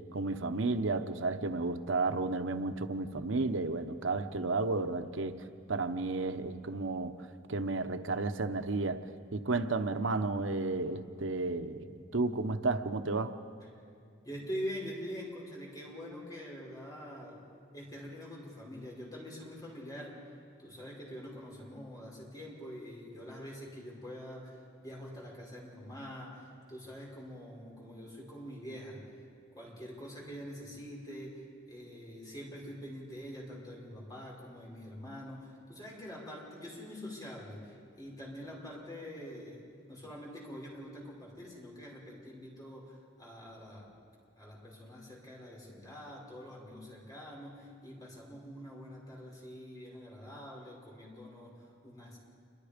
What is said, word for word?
con mi familia. Tú sabes que me gusta reunirme mucho con mi familia y bueno, cada vez que lo hago, de verdad que para mí es, es como que me recarga esa energía. Y cuéntame, hermano, eh, este, ¿tú cómo estás? ¿Cómo te va? Yo estoy bien, yo estoy bien, cónchale, qué bueno que de verdad estés reunido con tu familia. Yo también soy muy familiar. Tú sabes que tú y yo nos conocemos hace tiempo y yo las veces que yo pueda viajo hasta la casa de mi mamá. Tú sabes como, como yo soy con mi vieja. Cualquier cosa que ella necesite, eh, siempre estoy pendiente de ella, tanto de mi papá como de mis hermanos. Tú sabes que la parte, yo soy muy sociable y también la parte, no solamente con ellos me gusta compartir, sino que de repente invito a, a las personas cerca de la vecindad, a todos los amigos cercanos y pasamos una buena tarde así bien agradable, comiéndonos unas